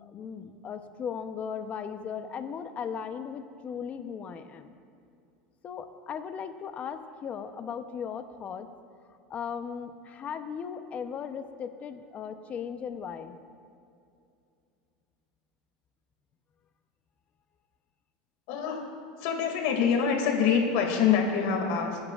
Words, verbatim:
mm, uh, stronger, wiser, and more aligned with truly who I am. So, I would like to ask here about your thoughts. Um, have you ever resisted uh, change, and why? Uh, so definitely, you know, it's a great question that you have asked.